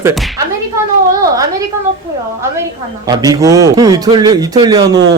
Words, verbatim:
아메리카노, 아메리카노 포요. 아메리카노. 아 미국. 그럼 이탈리 이탈리아노